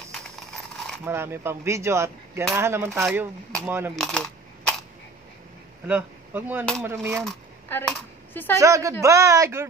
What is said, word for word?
Marami pang video at ganahan naman tayo gumawa ng video. Hello, wag mo ano, marami yan. Aray. Si so, goodbye! Good